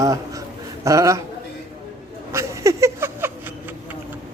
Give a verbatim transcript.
Ah, ano na?